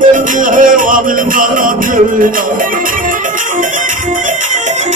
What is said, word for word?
الهوى بالغرام جونا